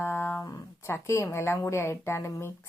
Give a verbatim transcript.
ചക്കയും എല്ലാം കൂടി ആയിട്ടാണ് മിക്സ്